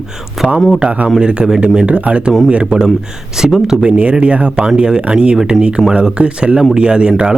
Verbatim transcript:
Form out ஆகாமல் இருக்க வேண்டும் என்று அழுத்தமும் ஏற்படும். சிவம் துபே நேரடியாக பாண்டியாவை அணியை விட்டு நீக்கும் அளவுக்கு செல்ல முடியாது என்றாலும்